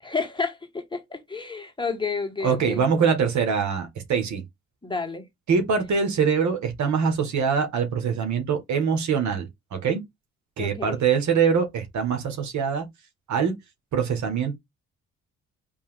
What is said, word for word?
Ok, ok, Ok, ok. vamos con la tercera, Stacy. Dale. ¿Qué parte del cerebro está más asociada al procesamiento emocional? ¿Ok? ¿Qué Ok. parte del cerebro está más asociada al procesamiento